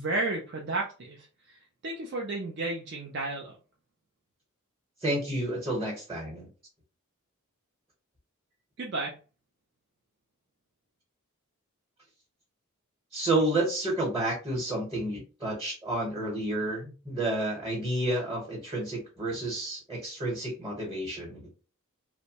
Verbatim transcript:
Very productive. Thank you for the engaging dialogue. Thank you. Until next time. Goodbye. So let's circle back to something you touched on earlier, the idea of intrinsic versus extrinsic motivation.